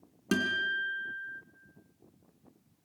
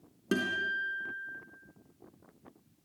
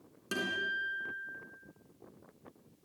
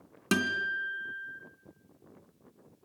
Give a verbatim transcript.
(no speech)